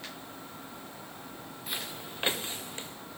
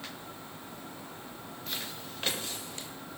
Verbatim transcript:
(no speech)